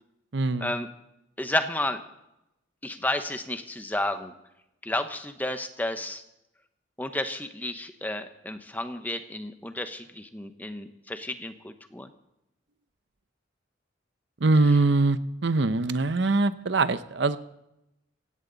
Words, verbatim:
Mhm. Ähm, sag mal, ich weiß es nicht zu sagen. Glaubst du, dass das unterschiedlich, äh, empfangen wird in unterschiedlichen in verschiedenen Kulturen? Hm, mhm, ja, vielleicht. Also